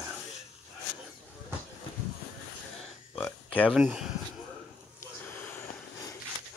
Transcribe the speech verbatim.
But Kevin,